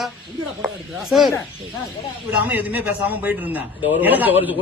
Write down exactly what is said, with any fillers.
Sir விடாம எதுவுமே பேசாம போயிட்டு இருந்தேன்.